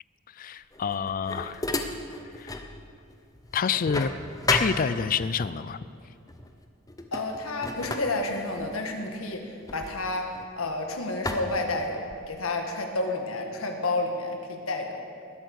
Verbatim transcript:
啊、它是佩戴在身上的吗？呃，它不是佩戴在身上的，但是你可以把它呃出门的时候外带着，给它揣兜里面、揣包里面，可以带着。